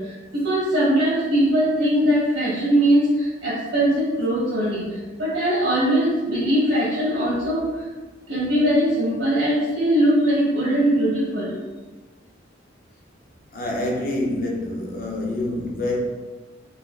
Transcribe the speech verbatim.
Because sometimes people think that fashion means expensive clothes only, but I always believe fashion also can be very simple and still look very good and beautiful. I agree with uh, you.